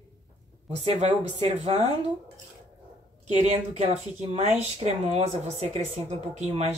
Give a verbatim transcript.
Você vai observando, querendo que ela fique mais cremosa, você acrescenta um pouquinho mais